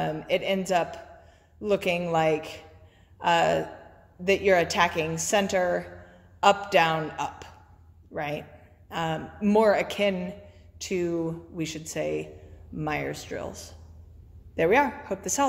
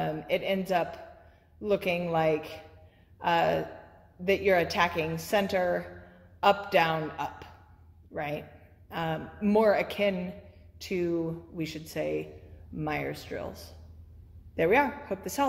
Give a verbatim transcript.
um, it ends up looking like uh, that you're attacking center, up, down, up, right? Um, more akin to, we should say, Myers drills. There we are. Hope this helps.